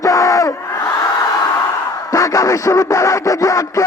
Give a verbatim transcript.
চায় ঢাকা বিশ্ববিদ্যালয়কে কি আটকে